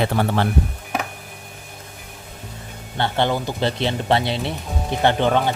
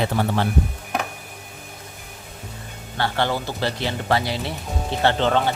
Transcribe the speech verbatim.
ya teman-teman. Nah kalau untuk bagian depannya ini kita dorong